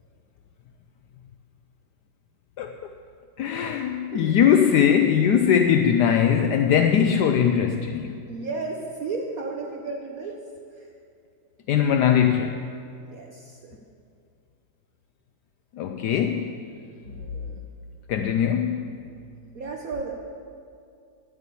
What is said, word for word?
You say, you say he denies, and then he showed interest in you. Yes, see how difficult it is? In Manali trip. Yes. Okay, continue. Yeah, so